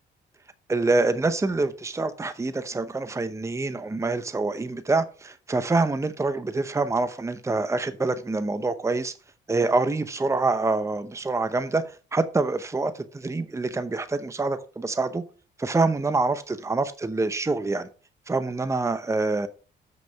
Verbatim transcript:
ال الناس اللي بتشتغل تحت إيدك سواء كانوا فنيين، عُمّال، سواقين، بتاع، ففهموا إن أنت راجل بتفهم، عرفوا إن أنت آخد بالك من الموضوع كويس، آآ قاريه بسرعة آه، بسرعة جامدة، حتى ب في وقت التدريب اللي كان بيحتاج مساعدة كنت باساعده، ففهموا إن أنا عرفت عرفت ال الشغل يعني، فهموا إن أنا آآ